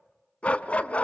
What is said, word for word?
(no speech)